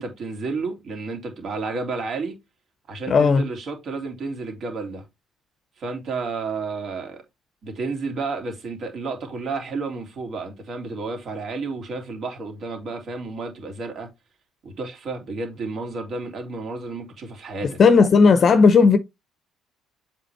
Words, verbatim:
انت بتنزل له، لان انت بتبقى على جبل عالي. عشان تنزل اه. للشط لازم تنزل الجبل ده. فانت بتنزل بقى، بس انت اللقطة كلها حلوة من فوق بقى، انت فاهم، بتبقى واقف على عالي وشايف البحر قدامك بقى، فاهم، والمية بتبقى زرقاء وتحفة بجد. المنظر ده من اجمل المناظر اللي ممكن تشوفها في حياتك. استنى استنى، أنا ساعات بشوف